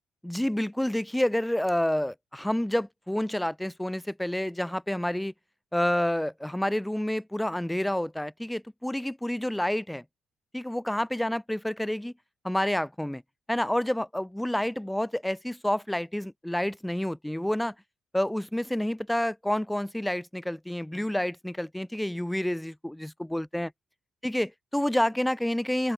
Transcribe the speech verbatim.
जी, बिल्कुल देखिए अगर अ, हम जब फ़ोन चलाते हैं सोने से पहले जहाँ पे हमारी अ, हमारे रूम में पूरा अंधेरा होता है, ठीक है? तो पूरी की पूरी जो लाइट है, ठीक है? वो कहाँ पे जाना प्रेफ़र करेगी? हमारे आँखों में, है ना? और जब अ, वो लाइट बहुत ऐसी सॉफ्ट लाइटिज़ लाइट्स नहीं होती हैं, वो ना अ, उसमें से नहीं पता कौन-कौन सी लाइट्स निकलती हैं, ब्लू लाइट्स निकलती हैं, ठीक है? यूवी रेज़ जिसको जिसको बोलते हैं, ठीक है? तो वो जाके ना कहीं न कहीं